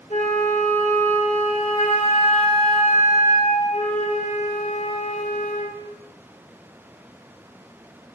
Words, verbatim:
(no speech)